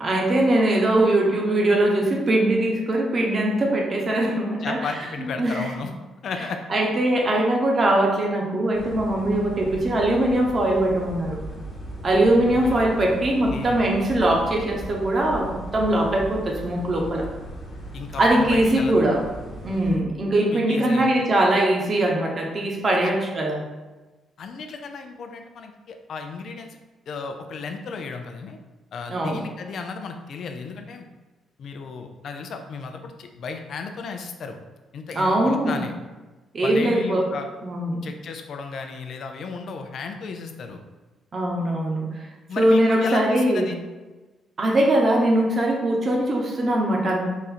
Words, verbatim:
అయితే నేనేదో యూట్యూబ్ వీడియోలో చూసి పిండి తీసుకొని పిండంతా పెట్టేసాననమాట. చపాతీ పిండి పెడతారు. అవును. అయితే అయినా కూడా రావట్లేదు నాకు. అయితే మా మమ్మీ ఏమో తెప్పించి అల్యూమినియం ఫాయిల్ పెట్టమన్నారు. అల్యూమినియం ఫాయిల్ పెట్టి ఈ మొత్తం ఎండ్స్ లాక్ చేసేస్తే కూడా మొత్తం లాక్ అయిపోతది స్మోక్ లోపల. అది ఇంకప్పుడు ఇంక ఈజీ బయటికెళ్ళదు. కూడా. హ్మ్. ఇంక ఈ పిండి కన్నా మీకీజీ. ఇది చాలా ఈజీ అనమాట. తీసి పడేయొచ్చు కదా! అన్నిట్లకన్నా ఇంపార్టెంట్ మనకి ఆ ఇంగ్రీడియెంట్స్ ఆహ్, ఒక లెంగ్త్‌లో ఎయడం కదండీ! ఆహ్, అవును. దేనికది అన్నది మనకు తెలియాలి. ఎందుకంటే మీరు నాకు తెలుసు మీ మదర్ కూడా చి బై హ్యాండ్‌తోనే ఏసిస్తారు. ఇంత ఇంత కొలత అవును. అని. ఏం లేదు వాళ్ళేమి పో ఒక అవును. చెక్ చేసుకోవడం గాని, లేదా అవేమి ఉండవు. హ్యాండ్‌తో ఏసేస్తారు. అవునవును. సో, మరి మీకు ఎలా నేనొకసారి తెలిసిందది? అదే కదా! నేనొకసారి కూర్చొని చూస్తున్నానన్నమాట.